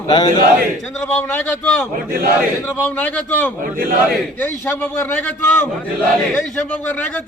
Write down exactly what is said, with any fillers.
చంద్రబాబు నాయకత్వం, చంద్రబాబు నాయకత్వం, జై శ్యాంబాబు గారి నాయకత్వం, జై శ్యాంబాబు గారి నాయకత్వం.